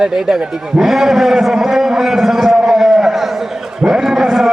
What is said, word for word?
Data கட்டிக்கோங்க.